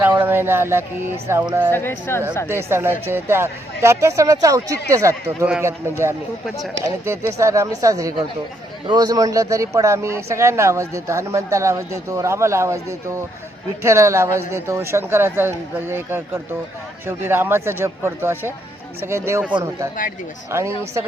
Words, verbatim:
श्रावण महिना आला की श्रावण ते सणाचे त्या त्या त्या सणाचं औचित्य साधतो थोडक्यात म्हणजे आम्ही आणि ते ते सण आम्ही साजरे करतो. रोज म्हणलं तरी पण आम्ही सगळ्यांना आवाज देतो. हनुमंताला आवाज देतो, रामाला आवाज देतो, विठ्ठलाला आवाज देतो, शंकराचा हे करतो, शेवटी रामाचा जप करतो. असे सगळे देव पण होतात आणि सगळे